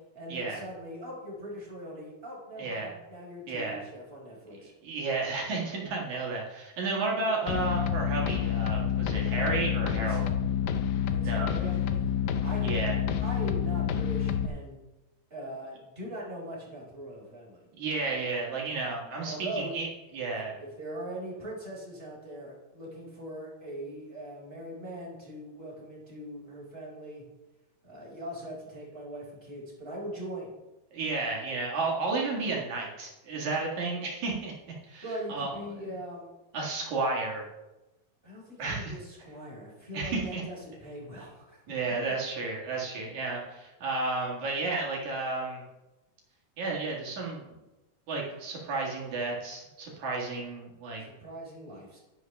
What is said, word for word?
and then Yeah. suddenly, oh, you're British royalty. Oh, never Yeah. mind. Now you're a Yeah. T V chef on Netflix. Yeah, I did not know that. And then what about uh her hubby? Uh was it Harry or It's Harold? it's No. Harry, I think. I Yeah. I am not British and uh, do not know much about the royal family. Yeah, yeah. Like, you know, I'm speaking Although, it if yeah. if there are any princesses out there looking for a uh, married man to welcome into her family, uh, you also have to take my wife and kids. But I would join. Yeah, yeah. I'll I'll even be a knight. Is that a thing? Well, you could Um, be. Um, a squire. I don't think you can be a squire. I feel like that doesn't pay well. Yeah, that's true. That's true. Yeah. Um, but yeah, like um yeah, yeah, there's some like surprising deaths, surprising like Surprising lives.